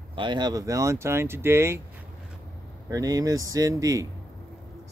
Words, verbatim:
I have a Valentine today. Her name is Cindy.